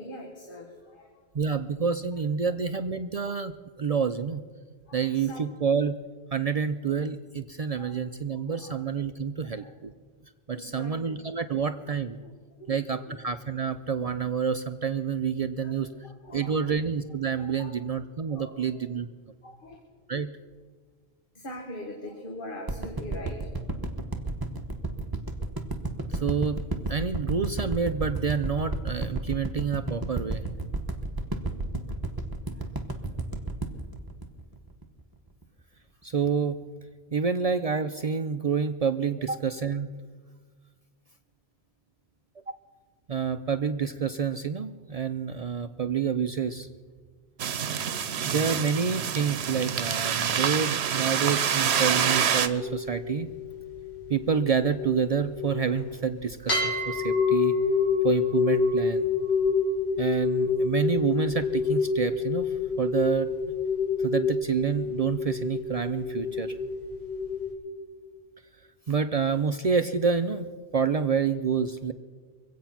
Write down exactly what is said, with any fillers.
A I itself. Yeah, because in India they have made the laws, you know, like if you call one hundred twelve, it's an emergency number, someone will come to help you. But someone will come at what time? Like after half an hour, after one hour, or sometimes even we get the news it was raining, so the ambulance did not come or the police did not come, right? Exactly, Ritik, you are absolutely right. So, I mean, rules are made, but they are not uh, implementing in a proper way. So even like I've seen growing public discussion, uh, public discussions, you know, and uh, public abuses. There are many things like uh, though nowadays in communities or society, people gather together for having such discussions for safety, for improvement plan, and many women are taking steps, you know, for the so that the children don't face any crime in future. But uh, mostly I see the you know problem where it goes.